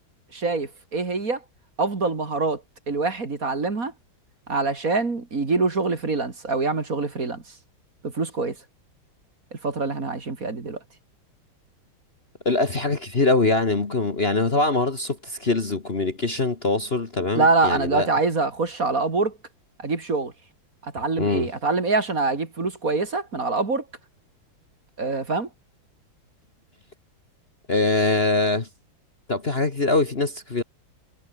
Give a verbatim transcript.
شايف ايه هي افضل مهارات الواحد يتعلمها علشان يجيله شغل فريلانس او يعمل شغل فريلانس بفلوس كويسه الفتره اللي احنا عايشين فيها دي دلوقتي؟ لا، في حاجات كتير قوي يعني ممكن، يعني طبعا مهارات السوفت سكيلز والكوميونيكيشن، تواصل، تمام لا لا، انا يعني دلوقتي ده. عايز اخش على ابورك اجيب شغل. اتعلم امم ايه اتعلم ايه عشان اجيب فلوس كويسه من على ابورك؟ آه فاهم. آه... طب في حاجات كتير قوي، في ناس في